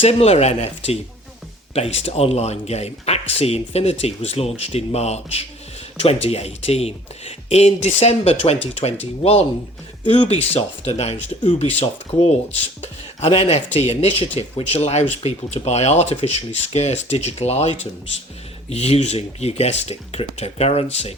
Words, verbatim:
Similar N F T-based online game, Axie Infinity, was launched in March twenty eighteen. In December twenty twenty-one, Ubisoft announced Ubisoft Quartz, an N F T initiative which allows people to buy artificially scarce digital items using, you guessed it, cryptocurrency.